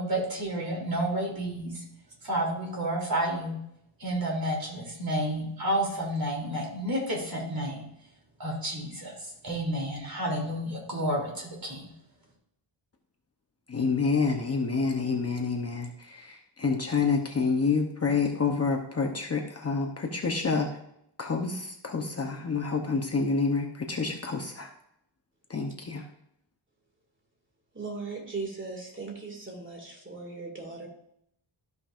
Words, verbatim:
bacteria, no rabies. Father, we glorify you in the matchless name, awesome name, magnificent name of Jesus. Amen. Hallelujah. Glory to the King. Amen, amen, amen, amen. And China, can you pray over Patri- uh, Patricia Kosa? I hope I'm saying your name right. Patricia Kosa. Thank you. Lord Jesus, thank you so much for your daughter.